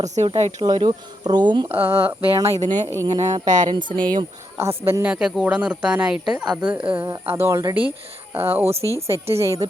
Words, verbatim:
സ്യൂട്ടായിട്ടുള്ളൊരു room വേണം ഇതിന്, ഇങ്ങനെ പാരൻസിനെയും ഹസ്ബൻഡിനെയൊക്കെ കൂടെ നിർത്താനായിട്ട്. അത് അത് ഓൾറെഡി ഒ സി സെറ്റ് ചെയ്തിട്ടുണ്ട്.